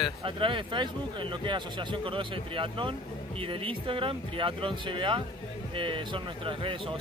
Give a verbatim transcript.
A través de Facebook, en lo que es Asociación Cordobesa de Triatlón, y del Instagram, Triatlón C B A, eh, son nuestras redes sociales.